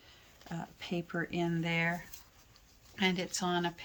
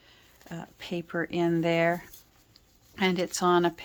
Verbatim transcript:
uh, paper in there, and it's on a